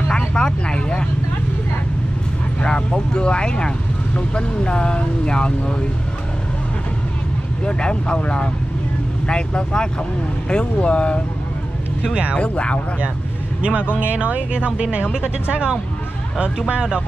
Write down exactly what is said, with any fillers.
Tháng Tết này á là cũng chưa ấy nè, tôi tính uh, nhờ người chứ để thôi là đây tôi có không thiếu uh, thiếu gạo thiếu gạo đó. Dạ. Nhưng mà con nghe nói cái thông tin này không biết có chính xác không? Uh, chú ba đợt